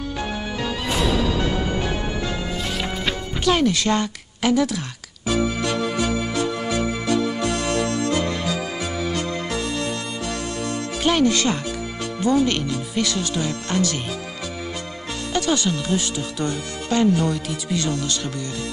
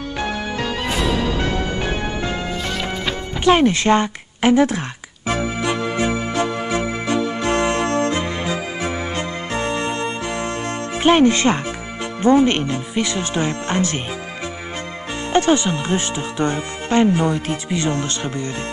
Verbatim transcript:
Kleine Sjaak en de draak. Kleine Sjaak woonde in een vissersdorp aan zee. Het was een rustig dorp waar nooit iets bijzonders gebeurde.